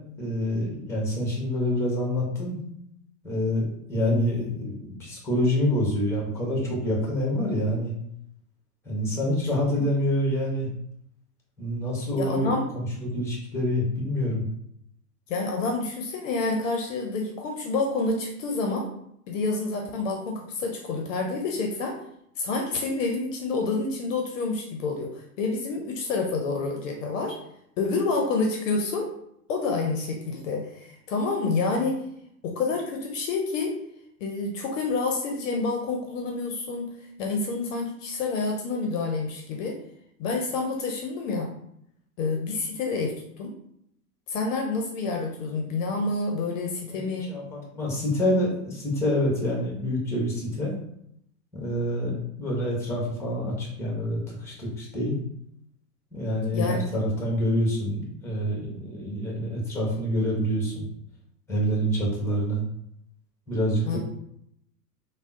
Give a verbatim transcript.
e, yani sen şimdi böyle biraz anlattın. E, yani e, psikolojimi bozuyor. Yani bu kadar çok yakın ev var ya yani. Yani insan hiç rahat edemiyor. Yani nasıl Ya oluyor adam komşuluk ilişkileri bilmiyorum. yani adam düşünsene, yani karşıdaki komşu balkonda çıktığı zaman, bir de yazın zaten balkon kapısı açık oluyor. Perdeyi de çeksen sanki senin evin içinde, odanın içinde oturuyormuş gibi oluyor. Ve bizim üç tarafa doğru cephe var. Öbür balkona çıkıyorsun, o da aynı şekilde. Tamam mı? Yani o kadar kötü bir şey ki e, çok hem rahatsız edici, hem balkon kullanamıyorsun. Yani insanın sanki kişisel hayatına müdahaleymiş gibi. Ben İstanbul'a taşındım ya. e, Bir sitede ev tuttum. Senler nasıl bir yerde oturuyordun? Bina mı, böyle site İki mi? apartman site, site evet yani büyükçe bir site. Ee, Böyle etrafı falan açık yani öyle tıkış tıkış değil. Yani her Yani taraftan görüyorsun, e, etrafını görebiliyorsun, evlerin çatılarını. Birazcık da hı,